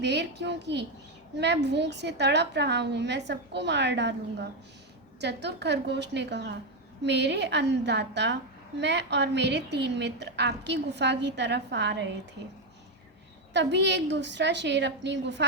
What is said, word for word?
देर क्यों की? मैं भूख से तड़प रहा हूँ, मैं सबको मार डालूँगा। चतुर खरगोश ने कहा, मेरे अन्नदाता, मैं और मेरे तीन मित्र आपकी गुफा की तरफ आ रहे थे। तभी एक दूसरा शेर अपनी गुफा